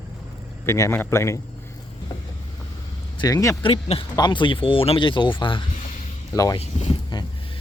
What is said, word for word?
เป็นไงบ้างครับแปลงนี้เสียงเงียบกริบนะปั๊มซีโฟนะไม่ใช่โซฟาลอย